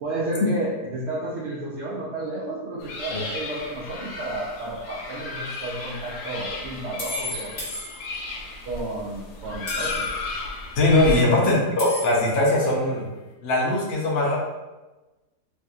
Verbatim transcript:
Puede ser que desde otra civilización, no tan lejos, pero que todavía tenga lo que nosotros para, para, para tener ese contacto infrarrojo con, con nosotros. Sí, no, y aparte, no, las distancias son la luz, que es lo más